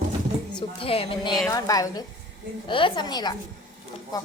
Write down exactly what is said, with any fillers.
สุกแท้มันแน่นอนบ่ายเบิ่งเด้อเออซ้ำนี่ล่ะ